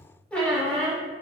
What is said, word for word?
(no speech)